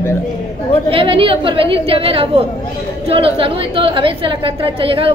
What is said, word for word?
He venido por venirte a ver a vos. Yo los saludo y todo. A veces la catracha ha llegado